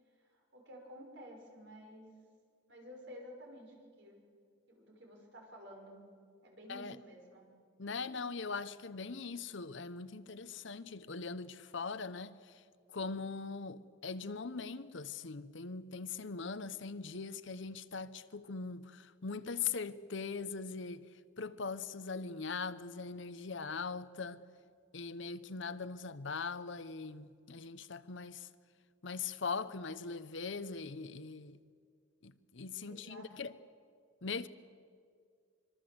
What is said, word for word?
o que acontece, mas, mas eu sei exatamente o que, que- do que você está falando. É bem isso mesmo. Né? Não, e eu acho que é bem isso. É muito interessante, olhando de fora, né? Como é de momento, assim. Tem, tem semanas, tem dias que a gente tá, tipo, com muitas certezas e propósitos alinhados e a energia alta, e meio que nada nos abala, e a gente tá com mais, mais foco e mais leveza e, e, e e sentindo. Exato. Meio